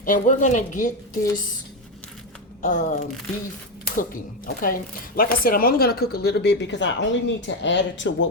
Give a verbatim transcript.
And we're going to get this uh, beef cooking, okay? Like I said, I'm only going to cook a little bit because I only need to add it to what